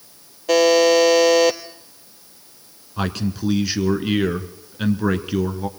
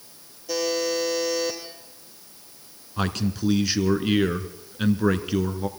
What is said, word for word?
I can please your ear and break your heart.